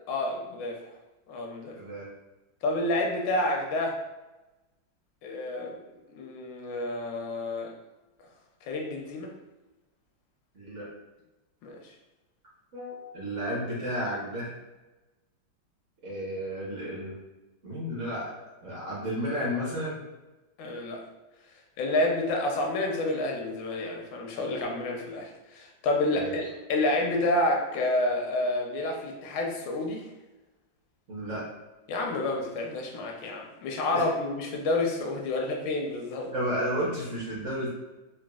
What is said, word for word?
اه مدافع. اه مدافع. مدافع. طب اللعيب بتاعك ده آه، م- آه، كريم بنزيما. لا. ماشي. اللعيب بتاعك ده آه ال- ال- مين؟ لا، عبد المنعم مثلا. آه لا. اللعيب بتاع اصل عبد المنعم ساب الاهلي من زمان يعني، فانا مش هقول لك عبد المنعم في الاهلي. طب الل- ماشي. اللعيب بتاعك آه، آه، بيلعب في الاتحاد السعودي. لا. يا عم بقى ما تتعبناش معاك يا عم، مش عربي ومش في الدوري السعودي ولا فين بالظبط؟ انا ما قلتش مش في الدوري.